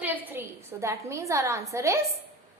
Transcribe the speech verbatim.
negative three. So that means our answer is